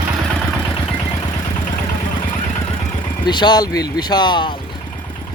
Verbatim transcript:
বিশাল বিল, বিশাল।